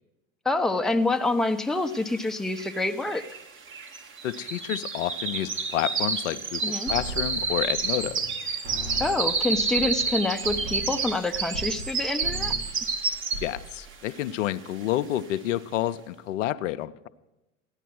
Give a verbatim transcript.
Oh, and what online tools do teachers use to grade work? So teachers often use platforms like Google Hmm. Classroom or Edmodo. Oh, can students connect with people from other countries through the internet? Yes, they can join global video calls and collaborate on